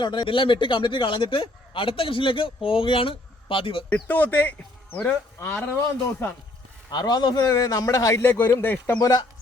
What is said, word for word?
ഇതെല്ലാം വെട്ടി കംപ്ലീറ്റ് കളഞ്ഞിട്ട് അടുത്ത കൃഷിയിലേക്ക് പോവുകയാണ് പതിവ്. വിത്തുകുത്തി ഒരു അറുപതാം ദിവസമാണ്. അറുപതാം ദിവസം നമ്മുടെ ഹൈറ്റിലേക്ക് വരും. ഇഷ്ടംപോലെ